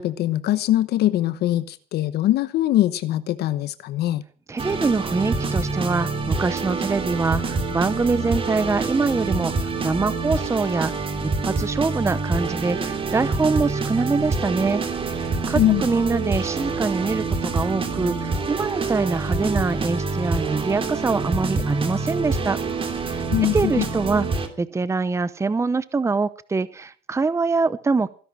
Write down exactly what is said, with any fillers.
べて昔のテレビの雰囲気ってどんな風に違ってたんですかね？テレビの雰囲気としては、昔のテレビは番組全体が今よりも生放送や一発勝負な感じで、台本も少なめでしたね。家うん、族みんなで静かに見ることが多く、今みたいな派手な演出や賑やかさはあまりありませんでした。出ているうん、人はベテランや専門の人が多くて、会話や歌も